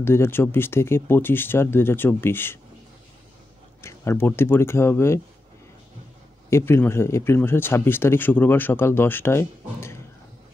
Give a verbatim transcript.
দুই হাজার চব্বিশ থেকে পঁচিশ চার দুই হাজার চব্বিশ। আর ভর্তি পরীক্ষা হবে এপ্রিল মাসে এপ্রিল মাসের ছাব্বিশ তারিখ শুক্রবার সকাল দশটায়